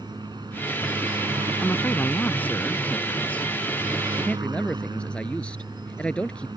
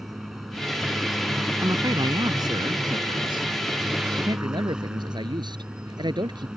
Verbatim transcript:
I'm afraid I am, sir. I can't remember things as I used, and I don't keep